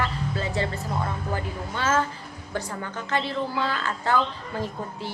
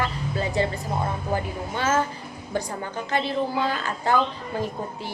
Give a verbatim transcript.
belajar bersama orang tua di rumah, bersama kakak di rumah, atau mengikuti